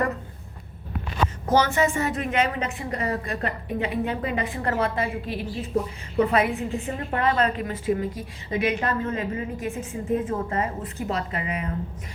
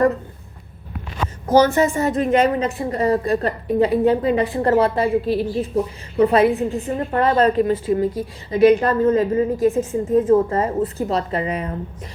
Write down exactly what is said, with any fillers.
कौन सा ऐसा है जो एंजाइम इंडक्शन एंजाइम का इंडक्शन करवाता है, जो कि इनकी प्रोफाइलिंग सिंथेसिस हमने पढ़ा है बायोकेमिस्ट्री में कि डेल्टा अमीनो लेबुलिनिक एसिड सिंथेस जो होता है उसकी बात कर रहे हैं हम।